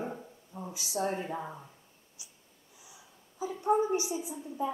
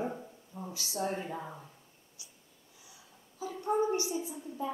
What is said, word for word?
Oh, so did I. I'd have probably said something about